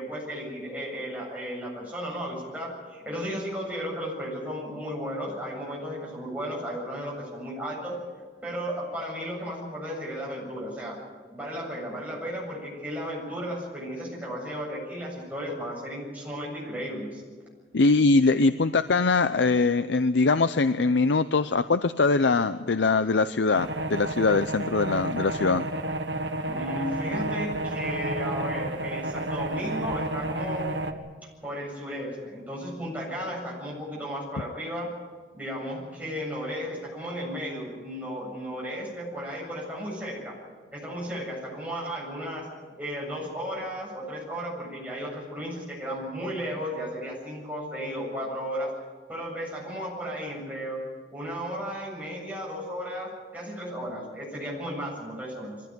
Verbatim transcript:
pues el, el, el, el, la persona no a visitar. Entonces yo sí considero que los precios son muy buenos, hay momentos en que son muy buenos, hay otros en los que son muy altos, pero para mí lo que más importa decir es la aventura, o sea, vale la pena, vale la pena porque aquí la aventura, las experiencias que te van a llevar aquí, las historias van a ser sumamente increíbles. Y, y, y Punta Cana, eh, en, digamos en, en minutos, ¿a cuánto está de la, de la, de la ciudad, de la ciudad, del centro de la, de la ciudad? Fíjate que, a ver, Santo Domingo está como por el sureste, entonces Punta Cana está como un poquito más para arriba, digamos que noreste, está como en el medio, no, noreste, por ahí, pero está muy cerca, está muy cerca, está como a algunas eh, dos horas o tres horas, porque ya hay otras provincias que quedan muy lejos, ya sería cinco, seis o cuatro horas, pero está como por ahí, entre una hora y media, dos horas, casi tres horas, eh, sería como el máximo, tres horas.